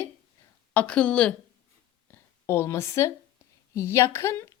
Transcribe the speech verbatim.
akıllı olması, yakın